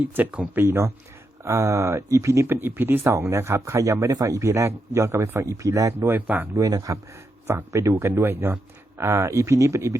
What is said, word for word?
ที่เจ็ดของปีเนาะอ่า อี พี นี้เป็น อี พี ที่สองนะครับใครยังไม่ได้ฟัง อี พี แรกย้อนกลับไปฟัง อี พี แรกด้วยฝากด้วยนะครับฝากไปดูกันด้วยเนาะอ่า อี พี นี้เป็น อี พี